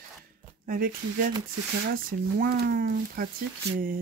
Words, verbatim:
Avec l'hiver, et cetera, c'est moins pratique, mais